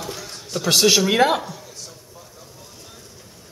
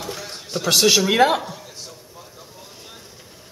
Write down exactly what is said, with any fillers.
the precision readout.